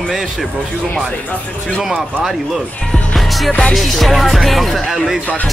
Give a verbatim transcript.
Man shit, bro. She was on my, she was on my body. Look. She a baddie. She showing her panties. Come to L A so I can